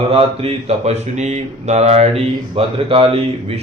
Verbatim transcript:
Navratri Tapaswini Narayani Bhadrakali Vishnu